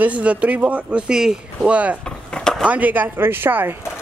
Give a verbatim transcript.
This is a three ball. Let's see what Andre got first try.